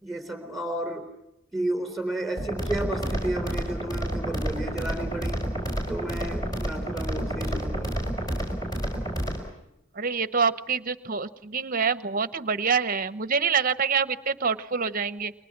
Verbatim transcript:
ये सब और कि उस समय ऐसी क्या परिस्थितियाँ बनी जो तुम्हें उनके ऊपर गोलियाँ चलानी पड़ी? तो मैं नाथूराम गोडसे ही चुनूँगा। अरे ये तो आपकी जो थिंकिंग है बहुत ही बढ़िया है। मुझे नहीं लगा था कि आप इतने थॉटफुल हो जाएंगे।